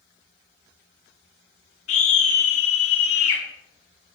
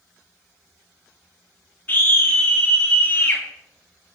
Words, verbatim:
(no speech)